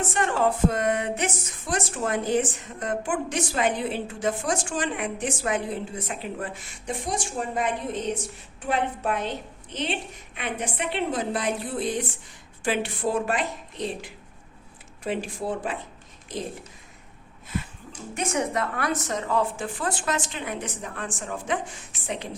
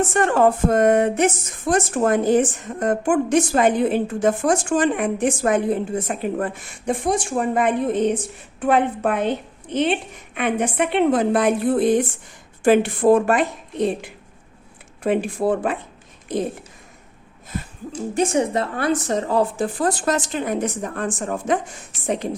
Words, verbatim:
Answer of uh, this first one is uh, put this value into the first one and this value into the second one. The first one value is twelve by eight and the second one value is twenty-four by eight. twenty-four by eight. This is the answer of the first question and this is the answer of the second.